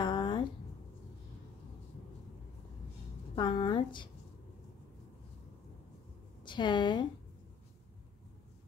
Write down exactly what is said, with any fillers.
चार, पाँच, छः,